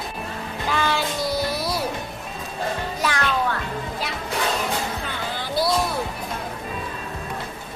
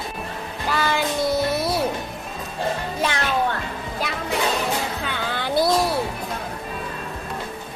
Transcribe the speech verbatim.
ตอนนี้เราอ่ะจะมาค่ะนี่